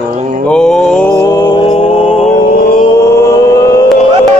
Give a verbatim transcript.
Oh.